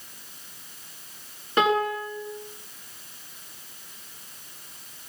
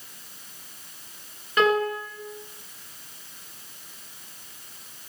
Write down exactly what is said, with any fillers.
(no speech)